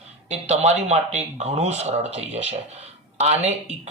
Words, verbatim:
એ તમારી માટે ઘણું સરળ થઈ જશે. આને